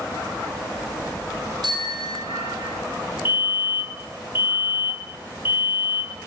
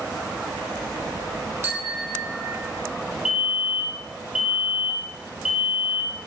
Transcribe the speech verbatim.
(no speech)